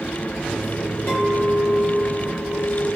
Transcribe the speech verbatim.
(no speech)